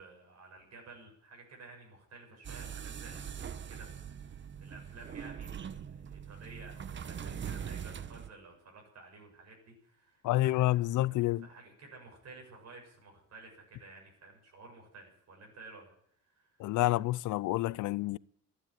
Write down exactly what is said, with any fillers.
على الجبل، حاجه كده يعني مختلفه شويه عن حاجات زي كده الافلام يعني الايطاليه زي جاد فازر لو اتفرجت عليه والحاجات دي. ايوه بالظبط كده. فحاجه كده مختلفه، فايبس مختلفه كده يعني، فاهم؟ شعور مختلف، ولا انت ايه رايك؟ لا انا بص، انا بقول لك انا